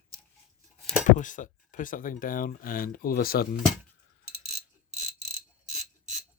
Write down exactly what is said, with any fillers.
push that push that thing down, and all of a sudden